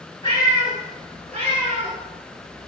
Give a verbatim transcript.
(no speech)